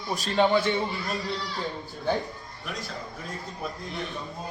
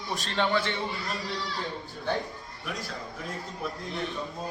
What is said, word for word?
પસીનામાં છે એવું વિમલભાઈનું કહેવું છે, રાઈટ? ઘણી સારું, ઘણી એક પત્ની